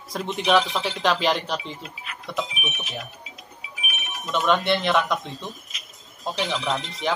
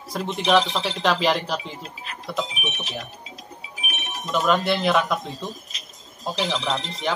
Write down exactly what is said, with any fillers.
seribu tiga ratus. Oke, kita biarin kartu itu tetap tertutup ya. Mudah-mudahan dia nyerang kartu itu. Oke, nggak berani, siap.